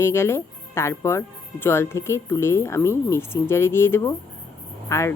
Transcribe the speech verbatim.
হয়ে গেলে তারপর জল থেকে তুলে আমি মিক্সিং জারে দিয়ে দেব। আর